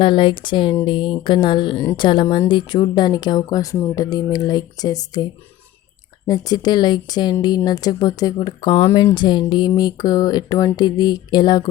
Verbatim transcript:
Like చేయండి. ఇంకా చాలామంది చూడడానికి అవకాశం ఉంటుంది మీరు లైక్ చేస్తే. నచ్చితే లైక్ చేయండి, నచ్చకపోతే కూడా కామెంట్ చేయండి. మీకు ఎటువంటిది ఎలా